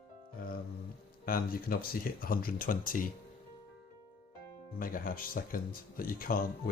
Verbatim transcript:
Um, and you can obviously hit the one hundred twenty mega hash second that you can't